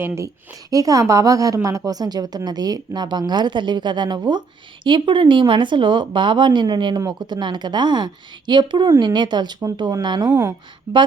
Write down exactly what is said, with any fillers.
చేయండి. ఇక బాబాగారు మన కోసం చెబుతున్నది, నా బంగారు తల్లివి కదా నువ్వు, ఇప్పుడు నీ మనసులో బాబా నిన్ను నేను మొక్కుతున్నాను కదా, ఎప్పుడూ నిన్నే తలుచుకుంటూ ఉన్నాను,